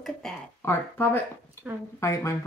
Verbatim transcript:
Look at that. All right, pop it. Um, I ate mine.